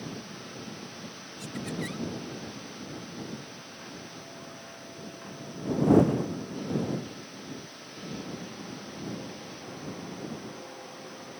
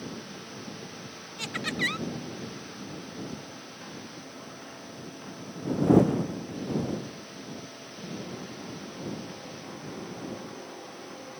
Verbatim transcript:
(no speech)